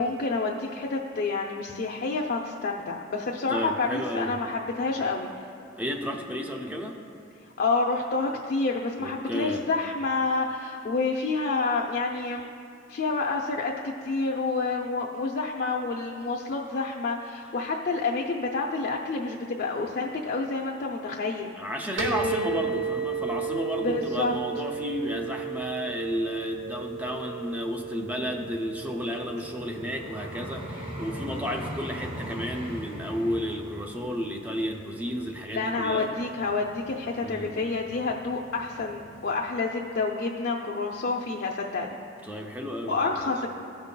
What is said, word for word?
ممكن اوديك حتت يعني مش سياحيه فهتستمتع، بس بصراحه طيب باريس حلو انا ما قوي. حبيتهاش قوي. ايه انت رحت باريس قبل كده؟ اه رحتها كتير بس ما حبيتهاش، اوكي. زحمه وفيها يعني فيها بقى سرقات كتير و- و- وزحمه والمواصلات زحمه، وحتى الاماكن بتاعه الاكل مش بتبقى اوثنتك قوي زي ما انت متخيل. عشان هي العاصمة برضو فاهمة، فالعاصمة برضو بتبقى بالظبط. الموضوع فيه بيبقى زحمة، الداون تاون وسط البلد، الشغل أغلب الشغل هناك وهكذا. وفي مطاعم في كل حتة كمان، من أول الكرواسون الإيطاليان كوزينز الحاجات لا دي انا كلها. هوديك هوديك الحتت مم. الريفية دي هتدوق احسن واحلى زبدة وجبنة وكرواسون فيها صدقني، طيب حلو قوي. وارخص